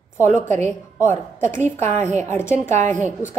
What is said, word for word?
follow करें और तकलीफ़ कहाँ है, अड़चन कहाँ है, उसका